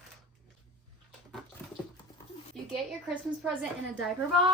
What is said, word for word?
You get your Christmas present in a diaper box.